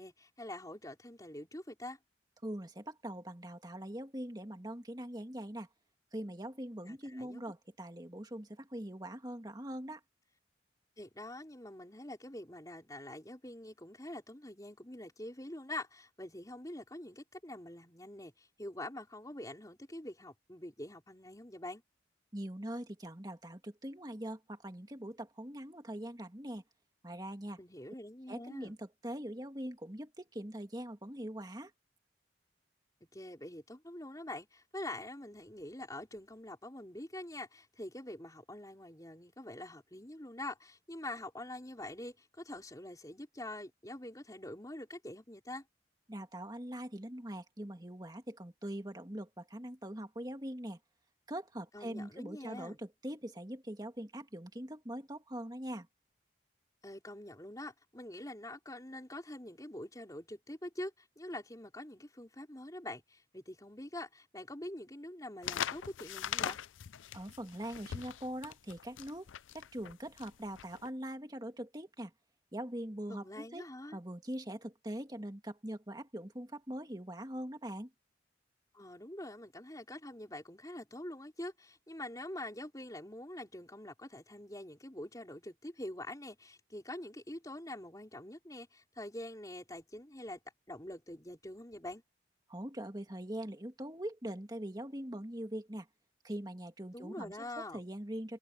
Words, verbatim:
hay là hỗ trợ thêm tài liệu trước vậy ta? Thường là sẽ bắt đầu bằng đào tạo lại giáo viên để mà nâng kỹ năng giảng dạy nè. Khi mà giáo viên Đào vững tạo chuyên lại môn giáo rồi viên. thì tài liệu bổ sung sẽ phát huy hiệu quả hơn, rõ hơn đó. Thiệt đó, nhưng mà mình thấy là cái việc mà đào tạo lại giáo viên nghe cũng khá là tốn thời gian cũng như là chi phí luôn đó. Vậy thì không biết là có những cái cách nào mà làm nhanh nè, hiệu quả mà không có bị ảnh hưởng tới cái việc học, việc dạy học hàng ngày không vậy bạn? Nhiều nơi thì chọn đào tạo trực tuyến ngoài giờ hoặc là những cái buổi tập huấn ngắn vào thời gian rảnh nè. Ngoài ra nha, Mình hiểu rồi đó chia sẻ kinh nha. nghiệm thực tế giữa giáo viên cũng giúp tiết kiệm thời gian và vẫn hiệu quả. OK, vậy thì tốt lắm luôn đó bạn. Với lại á, mình thấy nghĩ là ở trường công lập á, mình biết á nha, thì cái việc mà học online ngoài giờ nghe có vẻ là hợp lý nhất luôn đó. Nhưng mà học online như vậy đi, có thật sự là sẽ giúp cho giáo viên có thể đổi mới được cách dạy không vậy ta? Đào tạo online thì linh hoạt nhưng mà hiệu quả thì còn tùy vào động lực và khả năng tự học của giáo viên nè. Kết hợp Công thêm những nhận đó cái buổi trao đổi nha. trực tiếp thì sẽ giúp cho giáo viên áp dụng kiến thức mới tốt hơn đó nha. Ê, công nhận luôn đó. Mình nghĩ là nó có nên có thêm những cái buổi trao đổi trực tiếp á chứ, nhất là khi mà có những cái phương pháp mới đó bạn. Vậy thì không biết á, bạn có biết những cái nước nào mà làm tốt cái chuyện này hông vậy? Ở Phần Lan và Singapore đó thì các nước, các trường kết hợp đào tạo online với trao đổi trực tiếp nè. Giáo viên vừa Phần học lý Lan á thuyết hả? và vừa chia sẻ thực tế cho nên cập nhật và áp dụng phương pháp mới hiệu quả hơn đó bạn. Ờ, đúng rồi á, mình cảm thấy là kết hợp như vậy cũng khá là tốt luôn á chứ. Nhưng mà nếu mà giáo viên lại muốn là trường công lập có thể tham gia những cái buổi trao đổi trực tiếp hiệu quả nè, thì có những cái yếu tố nào mà quan trọng nhất nè, thời gian nè, tài chính hay là tạo động lực từ nhà trường không vậy bạn? Hỗ trợ về thời gian là yếu tố quyết định tại vì giáo viên bận nhiều việc nè. Khi mà nhà trường Đúng chủ rồi động sắp xếp đó. thời gian riêng cho